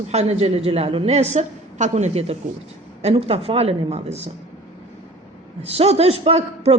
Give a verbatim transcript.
سبحانه جل جلاله nesër hakun e tjetër kurt. E nuk ta falen namazin. Sot është pak